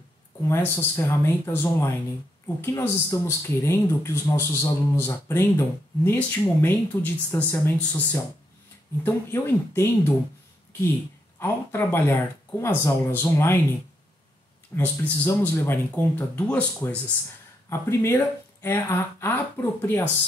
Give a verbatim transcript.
com essas ferramentas online. O que nós estamos querendo que os nossos alunos aprendam neste momento de distanciamento social? Então, eu entendo que, ao trabalhar com as aulas online, nós precisamos levar em conta duas coisas. A primeira é a apropriação